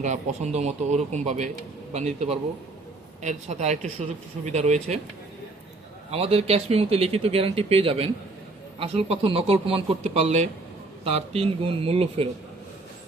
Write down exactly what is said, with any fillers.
আমরা পছন্দ মতো ওরকমভাবে বানিয়ে দিতে পারবো। এর সাথে আরেকটি সুযোগ সুবিধা রয়েছে, আমাদের ক্যাশ মেমোতে লিখিত গ্যারান্টি পেয়ে যাবেন। আসল পাথর নকল প্রমাণ করতে পারলে তার তিন গুণ মূল্য ফেরত।